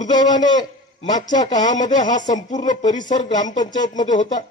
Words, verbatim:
दुर्दैवाने मागच्या काळामध्ये हा संपूर्ण परिसर ग्रामपंचायत मध्ये होता।